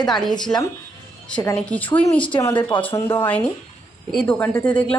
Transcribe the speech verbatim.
দাঁড়িয়েছিলাম, সেখানে কিছুই মিষ্টি আমাদের পছন্দ হয়নি। এই দোকানটাতে দেখলাম